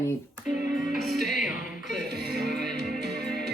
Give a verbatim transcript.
Stay on cliffside.